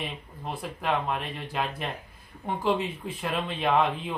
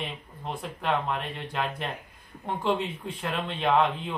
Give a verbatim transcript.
हो सकता है हमारे जो जज है उनको भी कुछ शर्म या आ गई हो